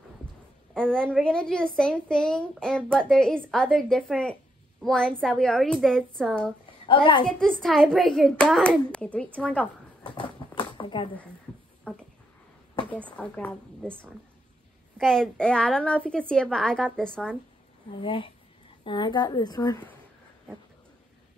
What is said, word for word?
And then we're gonna do the same thing, and but there is other different ones that we already did. So oh, let's guys. get this tiebreaker done. Okay, three, two, one, go. I'll grab this one. Okay, I guess I'll grab this one. Okay, yeah, I don't know if you can see it, but I got this one. Okay, and I got this one. Yep.